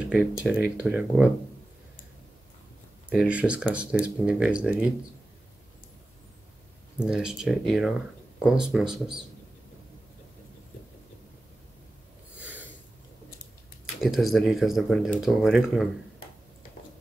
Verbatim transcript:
Kaip čia reiktų reaguoti ir iš viską su tais pinigais daryti, nes čia yra kosmosas. Kitas dalykas dabar dėl to variklio.